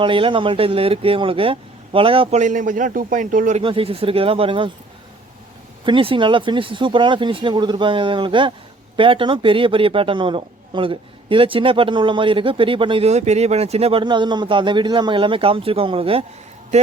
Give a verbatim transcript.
வளையல் நம்மள்ட்ட இதில் இருக்குது. உங்களுக்கு வளகாப்பு வளையல்லையும் பார்த்தீங்கன்னா டூ பாயிண்ட் டுவெல் வரைக்கும் சைஸஸ் இருக்குது. இதெல்லாம் பாருங்கள், ஃபினிஷிங் நல்லா ஃபினிஷிங் சூப்பரான ஃபினிஷிங்லாம் கொடுத்துருப்பாங்க. உங்களுக்கு பேட்டர்னும் பெரிய பெரிய பேட்டர்ன் வரும். உங்களுக்கு இதில் சின்ன பேட்டர்ன் உள்ள மாதிரி இருக்குது, பெரிய பேட்டர்ன். இது வந்து பெரிய பேட்டர்ன், சின்ன பேட்டர்ன். அதுவும் நம்ம அந்த வீடியோவில் நம்ம எல்லாமே காமிச்சிருக்கோம். உங்களுக்கு